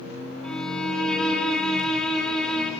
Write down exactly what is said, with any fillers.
(no speech)